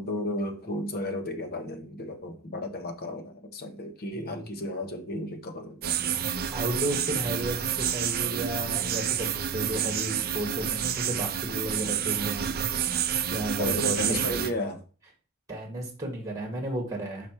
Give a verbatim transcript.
तो फ्रूट्स वगैरह दे के खा लेते हैं, बड़ा दिमाग खराब होना है टाइम पे कि हल्की सी हवा चल गई फिर कवर आउटडोर फिर हैवी एक्सरसाइज या वैसे कर सकते हैं जो हैवी स्पोर्ट्स होते हैं जैसे बास्केटबॉल वगैरह खेल लें या टेनिस तो नहीं करा है मैंने, वो करा है